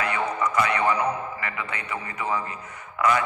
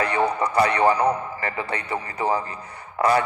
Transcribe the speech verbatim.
Kayo, kakayo ano, nedo tayo itong ito ang